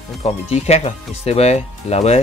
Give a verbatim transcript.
Còn vị trí khác rồi thì xê bê, lờ bê